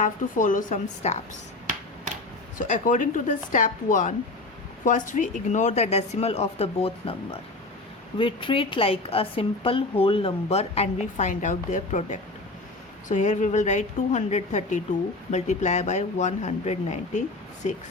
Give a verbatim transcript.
have to follow some steps. So according to the step one, first we ignore the decimal of the both number. We treat like a simple whole number and we find out their product. So here we will write two hundred thirty-two multiplied by one hundred ninety-six.